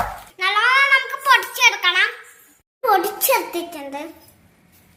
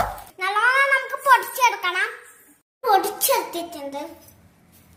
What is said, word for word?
നല്ലോണം നമുക്ക് പൊടിച്ചെടുക്കണം. പൊടിച്ചെടുത്തിട്ടുണ്ട്.